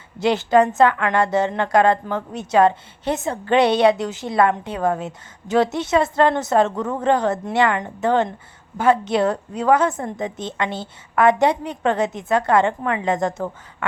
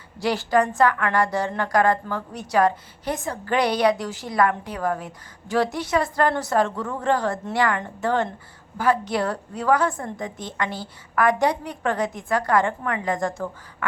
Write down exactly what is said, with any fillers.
ज्येष्ठांचा अनादर, नकारात्मक विचार हे सगळे या दिवशी लांब ठेवावेत. ज्योतिषशास्त्रानुसार गुरुग्रह ज्ञान, धन, भाग्य, विवाह, संतती आणि आध्यात्मिक प्रगतीचा कारक मानला जातो.